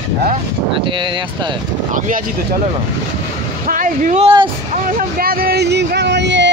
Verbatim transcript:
আমি আছি তো, চলো না। হাই ভিউয়ার্স, আমরা সব গ্যাদার হয়েছি।